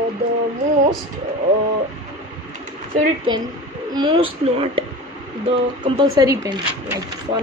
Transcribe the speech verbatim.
the most uh, favorite pen, most not the compulsory pen, like for